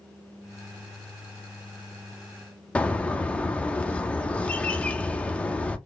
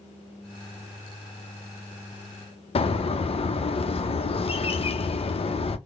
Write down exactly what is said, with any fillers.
(no speech)